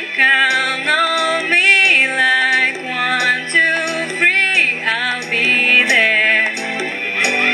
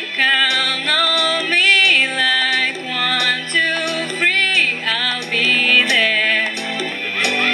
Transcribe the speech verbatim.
Count on me like one, two, three, I'll be there.